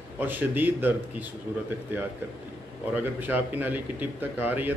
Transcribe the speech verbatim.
और शदीद दर्द की सूरत इख्तियार करती है। और अगर पेशाब की नाली की टिप तक आ रही है